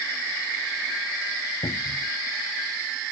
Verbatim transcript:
(no speech)